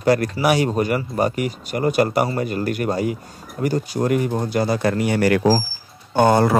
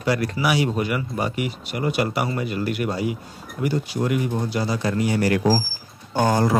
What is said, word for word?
कर इतना ही भोजन, बाकी चलो चलता हूँ मैं जल्दी से भाई, अभी तो चोरी भी बहुत ज़्यादा करनी है मेरे को। ऑल